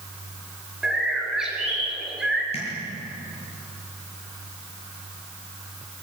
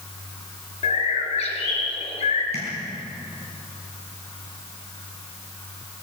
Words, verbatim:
(no speech)